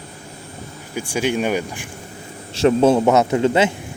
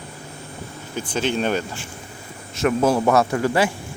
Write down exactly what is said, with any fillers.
В піцерії не видно. Щоб було багато людей,